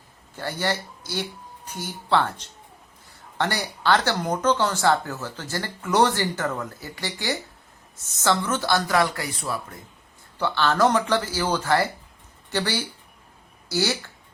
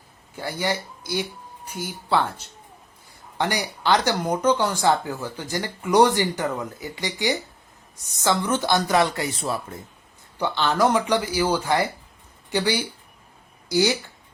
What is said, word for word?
કે અહીંયા એક થી પાંચ અને આ રીતે મોટો કૌંસ આપ્યો હોય તો જેને ક્લોઝ ઇન્ટરવલ એટલે કે સમૃદ્ધ અંતરાલ કહીશું આપણે, તો આનો મતલબ એવો થાય કે ભાઈ એક